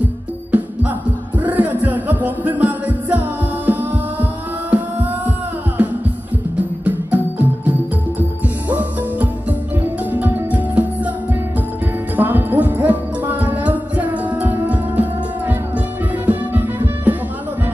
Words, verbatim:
เรียนเชิญครับผมขึ้นมาเลยจ้าฟังคุณเพชรมาแล้วจ้า